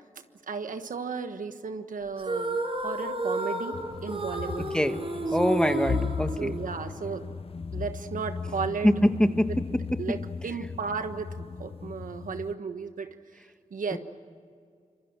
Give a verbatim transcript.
I, I saw a recent uh, horror comedy in Bollywood. Okay. Oh my So, God. so Okay. yeah, so let's not call it with like in par with um, uh, Hollywood movies, but yes,